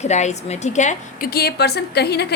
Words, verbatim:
गहराई में, ठीक है, क्योंकि ये पर्सन कहीं ना कहीं